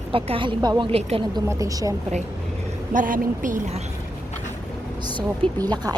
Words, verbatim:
Pagka halimbawang late ka nang dumating, syempre maraming pila. So, pipila ka